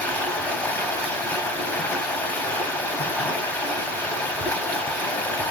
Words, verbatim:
(no speech)